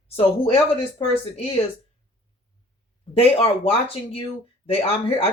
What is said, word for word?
So whoever this person is, they are watching you. They, I'm here. I